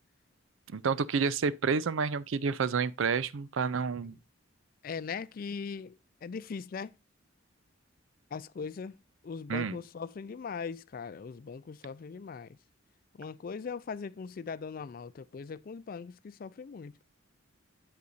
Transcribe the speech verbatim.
Então tu queria ser preso, mas não queria fazer um empréstimo para não. É, né? Que é difícil, né? As coisas, os Hum, bancos sofrem demais, cara. Os bancos sofrem demais. Uma coisa é eu fazer com um cidadão normal, outra coisa é com os bancos que sofrem muito.